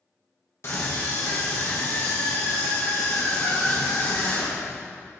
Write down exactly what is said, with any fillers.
(no speech)